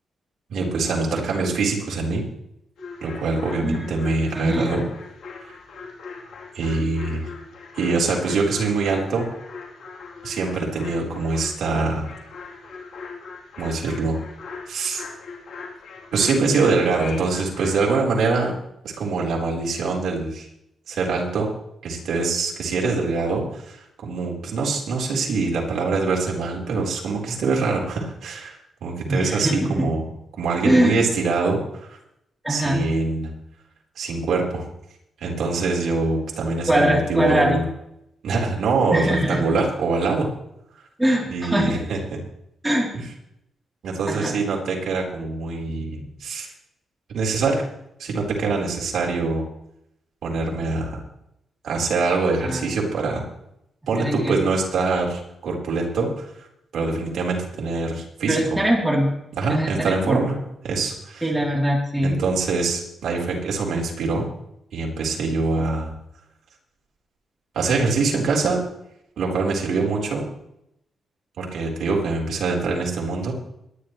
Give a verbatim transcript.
eh, pues a notar cambios físicos en mí, lo cual obviamente me agradó. Y, y, o sea, pues yo que soy muy alto, siempre he tenido como esta, ¿cómo decirlo? Pues siempre he sido delgado, entonces pues de alguna manera es como la maldición del ser alto, que si te ves, que si eres delgado, como, pues no, s- no sé si la palabra es verse mal, pero es como que te ves raro, como que te ves así como, como alguien muy estirado, Ajá, sin, sin cuerpo. Entonces yo, pues también ese era el cuadra, motivo cuadrado. de, no, rectangular, ovalado. Y entonces sí noté que era como muy necesario. Sí noté que era necesario ponerme a, a hacer algo de ejercicio para, Hacer ponle tú, pues no ejercicio. estar corpulento, pero definitivamente tener Pero estar en físico. forma. Pero es Ajá, estar estar en en forma. forma, eso. Sí, la verdad, sí. Entonces ahí fue, eso me inspiró y empecé yo a hacer ejercicio en casa, lo cual me sirvió mucho porque te digo que me empecé a entrar en este mundo.